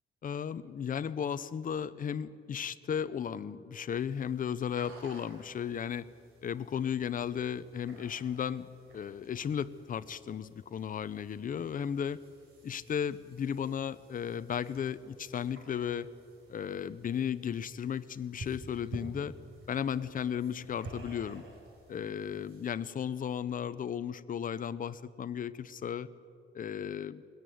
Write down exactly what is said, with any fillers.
Emm, yani, bu aslında hem işte olan bir şey hem de özel hayatta olan bir şey. Yani, eee, bu konuyu genelde hem eşimden, eee, eşimle tartıştığımız bir konu hâline geliyor hem de, işte, biri bana, eee, belki de içtenlikle ve, eee, beni geliştirmek için bir şey söylediğinde ben hemen dikenlerimi çıkartabiliyorum. Eee, yani, son zamanlarda olmuş bir olaydan bahsetmem gerekirse, eee